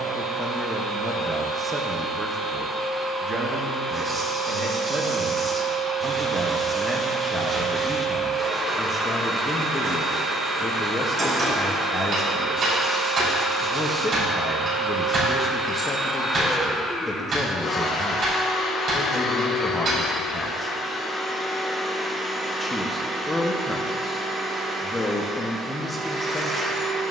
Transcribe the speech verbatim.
The thunder of a mud valve suddenly burst forth, jarring with twists and explosives. Uncle Dan snatched out of the decon and started cleaning the roof, with the rest of the pack at his heels. His voice signified, with a scarcely perceptible gesture, that the trouble was in the house. But laboring to harness the cats. Choose early comers, though from an indistinct section.